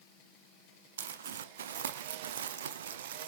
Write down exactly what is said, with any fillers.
(no speech)